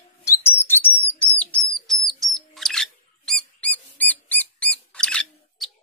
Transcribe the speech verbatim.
(no speech)